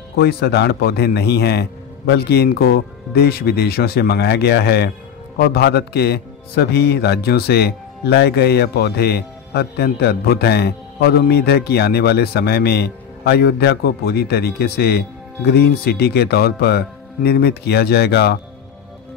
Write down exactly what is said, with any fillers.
कोई साधारण पौधे नहीं हैं, बल्कि इनको देश विदेशों से मंगाया गया है और भारत के सभी राज्यों से लाए गए यह पौधे अत्यंत अद्भुत हैं और उम्मीद है कि आने वाले समय में अयोध्या को पूरी तरीके से ग्रीन सिटी के तौर पर निर्मित किया जाएगा।